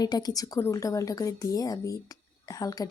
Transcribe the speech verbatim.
এটা কিছুক্ষণ উল্টাপাল্টা করে দিয়ে আমি হালকা